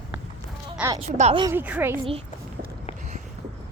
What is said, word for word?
Actually, that would be crazy.